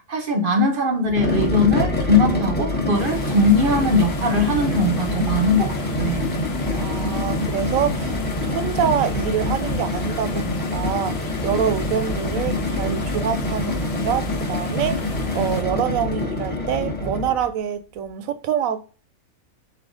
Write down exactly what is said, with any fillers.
사실 많은 사람들의 의견을 종합하고 그거를 정리하는 역할을 하는 경우가 더 많은 것 같아요. 아, 그래서 혼자 일을 하는 게 아니다 보니까 여러 의견들을 잘 조합하는 능력, 그다음에 어, 여러 명이 일할 때 원활하게 좀 소통하고